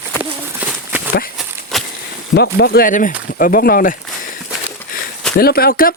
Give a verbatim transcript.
ไปบล็อกบล็อกเลยได้ไหมเอาบล็อกน้องเลยเดี๋ยวเราไปเอาเก็บ